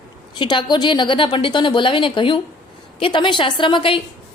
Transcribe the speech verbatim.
શ્રી ઠાકોરજીએ નગરના પંડિતોને બોલાવીને કહ્યું કે તમે શાસ્ત્રમાં કંઈ